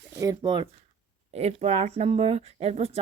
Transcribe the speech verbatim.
এরপর এরপর আট নম্বর এরপর